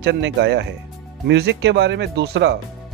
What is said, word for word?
बच्चन ने गाया है। म्यूजिक के बारे में दूसरा